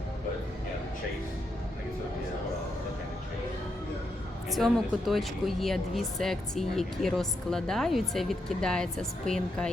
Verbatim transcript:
В цьому куточку є дві секції, які розкладаються, відкидається спинка